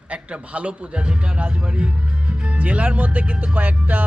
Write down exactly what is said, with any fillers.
একটা ভালো পূজা, যেটা রাজবাড়ী জেলার মধ্যে কিন্তু কয়েকটা